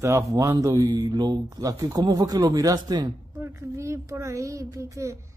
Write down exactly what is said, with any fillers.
Estaba fumando y lo... ¿a qué, ¿Cómo fue que lo miraste? Porque vi por ahí, vi que